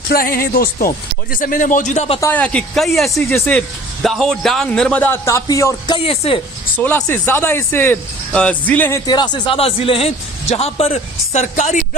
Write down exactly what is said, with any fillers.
रहे हैं दोस्तों। और जैसे मैंने मौजूदा बताया कि कई ऐसी जैसे दाहोद, डांग, नर्मदा, तापी और कई ऐसे सोलह से ज्यादा ऐसे जिले हैं, तेरह से ज्यादा जिले हैं जहां पर सरकारी